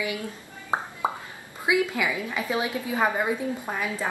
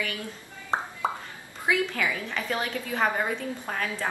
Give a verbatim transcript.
Preparing. I feel like if you have everything planned out,